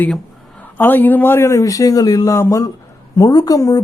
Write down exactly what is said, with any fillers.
தெரியும். ஆனால் இது மாதிரியான விஷயங்கள் இல்லாமல் முழுக்க முழுக்க